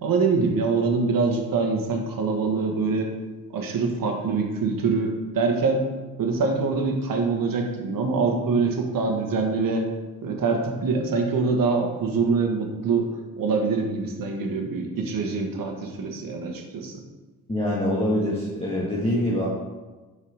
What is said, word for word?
Ama ne bileyim ya, oranın birazcık daha insan kalabalığı, böyle aşırı farklı bir kültürü derken böyle sanki orada bir kaybolacak gibi. Ama Avrupa böyle çok daha düzenli ve böyle tertipli. Sanki orada daha huzurlu ve mutlu olabilirim gibisinden geliyor bir geçireceğim tatil süresi yani, açıkçası. Yani olabilir. Ee, dediğin gibi